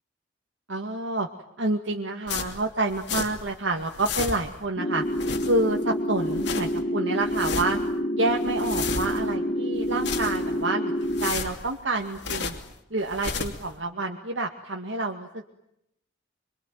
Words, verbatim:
ก็เอาจริงๆนะคะเข้าใจมากๆเลยค่ะแล้วก็เป็นหลายคนน่ะค่ะคือสับสนเหมือนกับคุณเนี่ยแหละค่ะว่าแยกไม่ออกว่าอะไรที่ร่างกายแบบว่าหรือจิตใจเราต้องการจริงๆหรืออะไรเป็นของรางวัลที่แบบทำให้เรารู้สึก